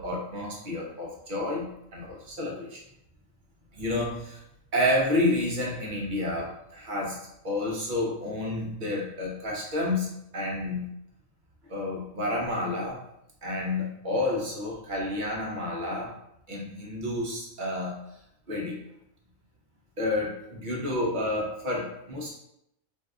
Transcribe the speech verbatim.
atmosphere of joy and also celebration. You know, every region in India has also owned their uh, customs and uh, Varamala and also Kalyanamala in Hindus' uh, wedding. Uh, due to uh, for Muslims